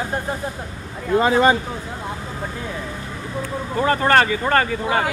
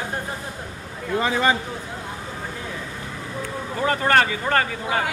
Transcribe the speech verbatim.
Ivan Ivan थोड़ा थोड़ा आगे थोड़ा आगे थोड़ा आगे